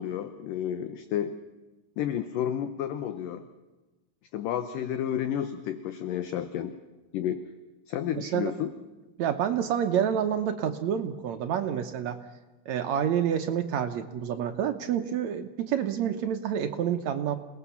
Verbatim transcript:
oluyor. Ee, işte ne bileyim sorumluluklarım oluyor. İşte bazı şeyleri öğreniyorsun tek başına yaşarken gibi. Sen ne Mesela düşünüyorsun? ya ben de sana genel anlamda katılıyorum bu konuda. Ben de mesela e, aileyle yaşamayı tercih ettim bu zamana kadar. Çünkü bir kere bizim ülkemizde hani ekonomik anlam